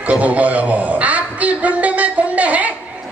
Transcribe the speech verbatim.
कहो माया माँ, आपकी कुंड में कुंड है?